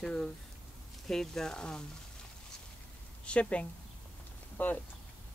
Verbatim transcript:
to have paid the um, shipping, but